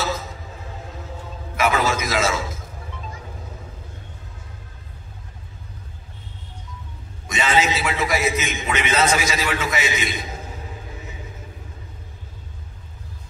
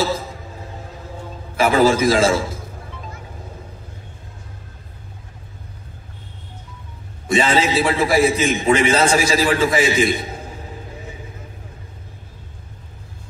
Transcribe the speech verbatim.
आपण वरती जाणार आहोत. उद्या अनेक निवडणुका येतील, पुढे विधानसभेच्या निवडणुका येतील.